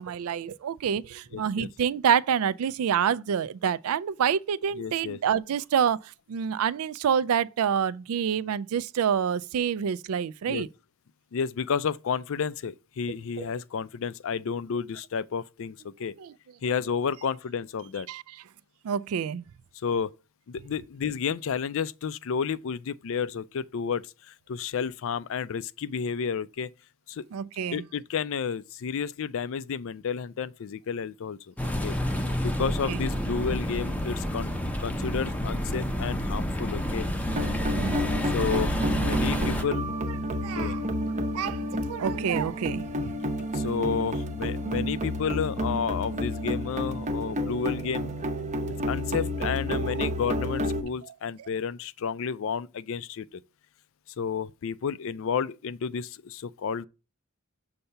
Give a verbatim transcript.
my life. Okay, uh, Yes, he yes, think that, and at least he asked uh, that. And why didn't yes, they yes, uh, just uh, mm, uninstall that uh, game and just uh, save his life, yes. right? Yes, because of confidence. eh, He he has confidence. I don't do this type of things. Okay, he has overconfidence of that. Okay. So th- th- this game challenges to slowly push the players, okay, towards to self harm and risky behavior. Okay, so it, Okay. it can uh, seriously damage the mental health and physical health also. Okay, because of this Okay. cruel game, it's con- considered unsafe and harmful. Okay, so many people. Okay, Okay. Okay. so ma- many people uh, of this game, uh, uh, Blue Whale game, it's unsafe, and uh, many government schools and parents strongly warn against it. So people involved into this so-called